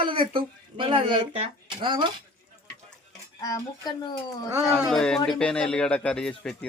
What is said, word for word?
ముక్కను ఎండిపోయిన ఎల్లిగడ్డ కర్రీ చేసి పెట్టి